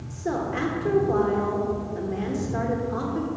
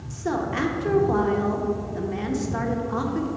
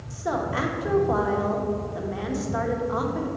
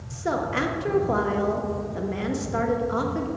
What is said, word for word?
So after a while, the man started offering